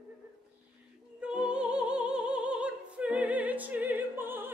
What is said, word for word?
Non feci mai